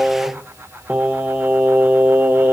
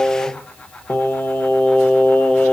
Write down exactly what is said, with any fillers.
(no speech)